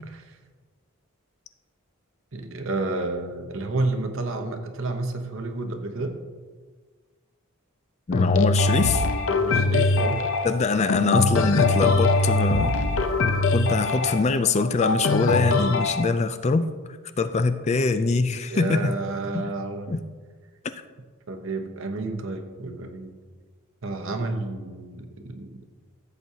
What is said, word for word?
آه اللي هو لما طلع طلع مثل في هوليوود قبل كده. مع عمر الشريف. عمر الشريف اه. تصدق انا انا اصلا اتلخبطت، كنت هحط في دماغي بس قلت لا مش هو ده، يعني مش ده اللي هختاره، اخترت واحد تاني. آه، طب يبقى مين؟ طيب يبقى مين؟ آه عمل